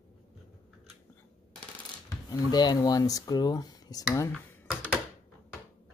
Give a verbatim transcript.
And then one screw, this one.